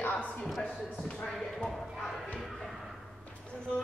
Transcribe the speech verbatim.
Ask you questions to try and get more out of you.